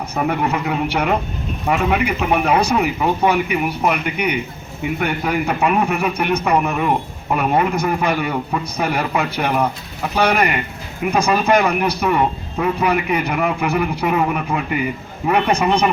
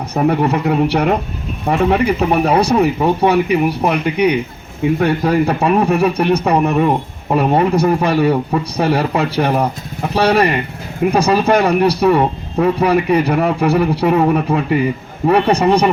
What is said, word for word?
సమ్మెకు ఉపక్రమించారో ఆటోమేటిక్ ఇంతమంది అవసరం ఈ ప్రభుత్వానికి మున్సిపాలిటీకి ఇంత ఇంత ఇంత పనులు ప్రజలు చెల్లిస్తూ ఉన్నారు, వాళ్ళ మౌలిక సదుపాయాలు పూర్తి స్థాయిలో ఏర్పాటు చేయాలా, అట్లాగనే ఇంత సదుపాయాలు అందిస్తూ ప్రభుత్వానికి జనా ప్రజలకు చేరువన్నటువంటి ఈ యొక్క సమస్యలు